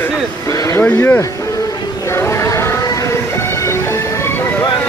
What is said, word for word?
Voyez.